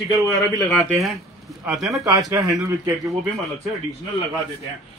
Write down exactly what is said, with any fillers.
Sticker वगैरह भी लगाते हैं, आते हैं ना कांच का हैंडल विद केयर के, वो भी हम अलग से एडिशनल लगा देते हैं।